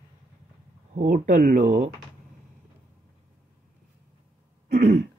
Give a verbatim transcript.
హోటల్లో